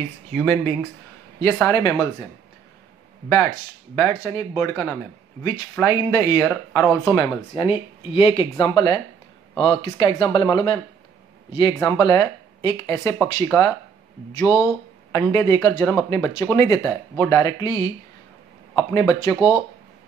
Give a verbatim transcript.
Human beings, ये सारे mammals हैं। बैट्स, बैट्स यानी एक बर्ड का नाम है। विच fly in the air are also mammals, यानी ये एक एग्जाम्पल है। uh, किसका एग्जाम्पल है मालूम है? ये एग्जाम्पल है एक ऐसे पक्षी का जो अंडे देकर जन्म अपने बच्चे को नहीं देता है, वो डायरेक्टली अपने बच्चे को